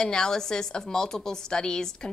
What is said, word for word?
analysis of multiple studies